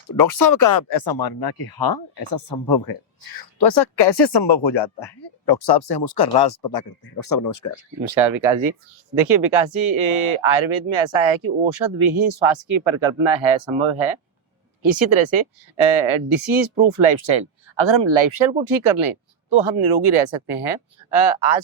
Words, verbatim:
Doctor साहब का ऐसा मानना कि हाँ ऐसा संभव है। तो ऐसा कैसे संभव हो जाता है, डॉक्टर साहब से हम उसका राज पता करते हैं। डॉक्टर साहब नमस्कार। नमस्कार विकास जी। देखिए विकास जी, आयुर्वेद में ऐसा है कि औषध विहीन स्वास्थ्य की परिकल्पना है, संभव है। इसी तरह से डिसीज प्रूफ लाइफस्टाइल, अगर हम लाइफस्टाइल को ठीक कर लें तो हम निरोगी रह सकते हैं। आज